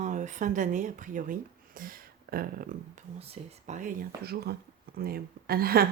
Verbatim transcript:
euh, fin d'année, a priori. Euh, bon, c'est pareil, hein, toujours. Hein. On est